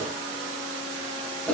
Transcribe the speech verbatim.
(no speech)